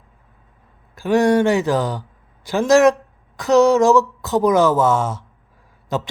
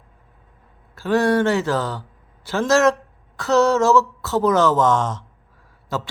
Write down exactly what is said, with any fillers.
카멘라이더 잔다르크 러브코브라와